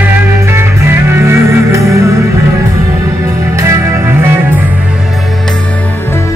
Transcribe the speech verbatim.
(no speech)